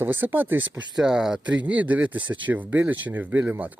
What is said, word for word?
висипати і спустя три дні дивитися, чи вбили, чи не вбили матку.